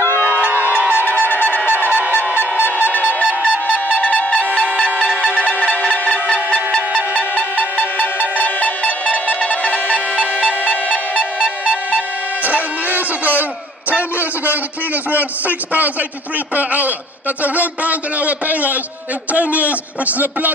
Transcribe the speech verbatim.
The cleaners were on six pounds eighty-three per hour. That's a one pound an hour pay rise in ten years, which is a blood